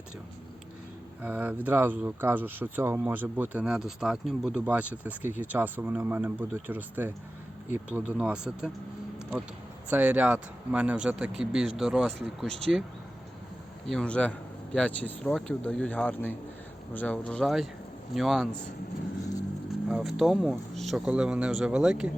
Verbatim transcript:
Відразу кажу, що цього може бути недостатньо. Буду бачити, скільки часу вони в мене будуть рости і плодоносити. От цей ряд у мене вже такі більш дорослі кущі. Їм вже п'ять-шість років, дають гарний вже урожай. Нюанс в тому, що коли вони вже великі,